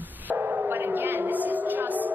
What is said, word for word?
But again, this is just